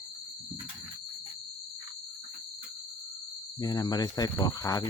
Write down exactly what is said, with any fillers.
แม่นั้นไม่ได้ใส่ปอกขาพี่